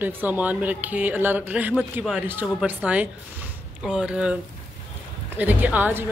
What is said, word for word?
सामान में रखे, अल्लाह रहमत की बारिश जो वो बरसाएं। और देखिए आज